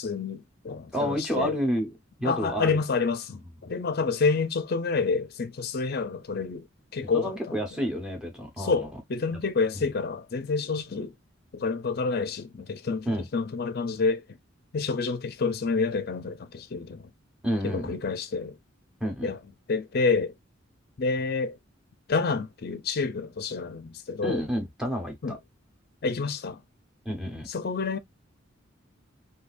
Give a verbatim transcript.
普通にああ、一応あ探して、るあ、宿はあ、あります、あるんだ。あります。で、まあ多分せんえんちょっとぐらいで、普通に個室の部屋が取れる、結構多かっベトナム結構たんで、安いよね、ベトナム。そう、ベトナム結構ああ、うん。安いから、全然正直お金もかからないし、まあ適当に、適うん。当に泊まる感じで、で、食事も適当にその屋台かなんかで買ってきてみたいな、っうん。ていうのを繰りうん。返してうん。やってて、で、ダナンっていう中部の都市があるんですけうん。ど、うん。ダナンは行っうん、た。あ、行きました。うん。うん。そこぐらい